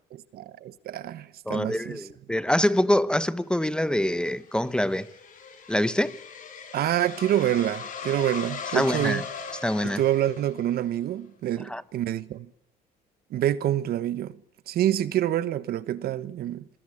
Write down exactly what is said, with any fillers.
Está, está, está No, debe de macizo. ser. Hace poco, hace poco vi la de Cónclave. ¿La viste? Ah, quiero verla, quiero verla. De Está buena, hecho, está buena. estuve hablando con un amigo le- Ajá. y me dijo, ve con clavillo. Sí, sí quiero verla, pero ¿qué tal?